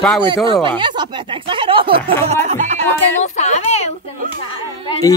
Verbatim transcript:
pago y todo. Va. Eso, pero está exagerado. Usted no sabe, usted no sabe.